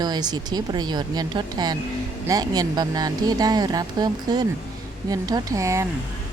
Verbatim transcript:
โดยสิทธิประโยชน์เงินทดแทนและเงินบำนาญที่ได้รับเพิ่มขึ้นเงินทดแทน